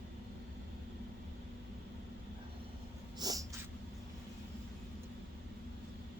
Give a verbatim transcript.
(no speech)